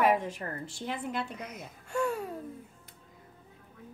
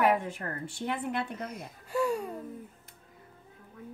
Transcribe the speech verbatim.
Bowser's turn. She hasn't got to go yet.